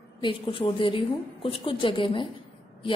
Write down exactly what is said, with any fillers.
Page को छोड़ दे रही हूँ। कुछ कुछ जगह में